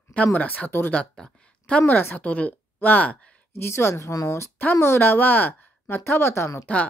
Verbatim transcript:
田村悟だった。田村悟は、実はその、田村は、まあ、田畑の田